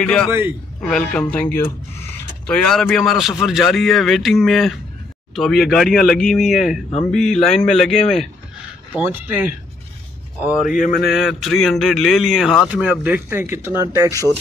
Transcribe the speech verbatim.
Welcome, thank you. तो यार अभी हमारा सफ़र जारी है, वेटिंग में। तो अभी ये गाड़ियाँ लगी हुई हैं, हम भी लाइन में लगे हुए पहुँचते हैं। और ये मैंने तीन सौ ले लिए हाथ में, अब देखते हैं कितना टैक्स होता है।